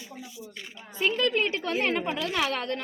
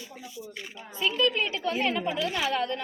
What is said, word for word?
single ப்ளீட்டுக்கு வந்து என்ன பண்றதுன்னா அது